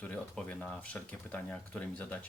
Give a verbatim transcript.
który odpowie na wszelkie pytania, które mi zadacie.